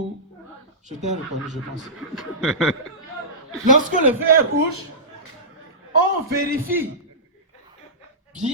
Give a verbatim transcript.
Je t'ai reconnu, je pense. Lorsque le feu est rouge, on vérifie